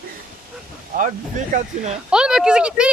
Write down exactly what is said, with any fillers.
Abi fake at şuna. Oğlum öküzü gitmeli.